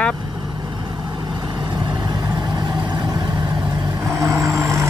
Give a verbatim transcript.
ครับ